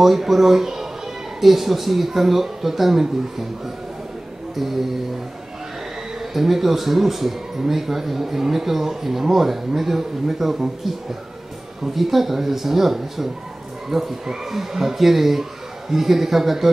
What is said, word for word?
Hoy por hoy eso sigue estando totalmente vigente. Eh, el método seduce, el, método, el, el método enamora, el método, el método conquista. Conquista a través del Señor, eso es lógico. Cualquier eh, dirigente católico